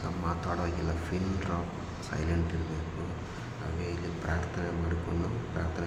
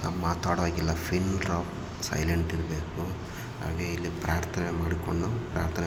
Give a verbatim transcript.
ನಾವು ಮಾತಾಡೋವಾಗಿಲ್ಲ pin drop silent ಇರಬೇಕು. ಹಾಗೆ ಇಲ್ಲಿ ಪ್ರಾರ್ಥನೆ ಮಾಡಿಕೊಂಡು ಪ್ರಾರ್ಥನೆ